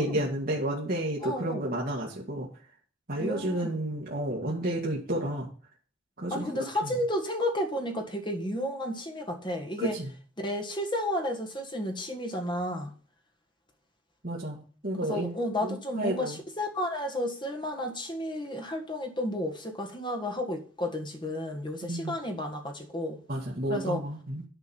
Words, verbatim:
얘기하는데 원데이도 그런 거 어어. 많아 가지고 음. 알려주는 어 원데이도 있더라. 그래서 아니 근데 그렇게 사진도 생각해 보니까 되게 유용한 취미 같아. 이게 그치? 내 실생활에서 쓸 수 있는 취미잖아. 맞아. 그러니까 그래서 어 나도 좀 뭔가 인스타에다 실생활에서 쓸 만한 취미 활동이 또 뭐 없을까 생각을 하고 있거든 지금. 요새 음. 시간이 많아 가지고. 맞아. 뭐 어떤 그래서 거? 음.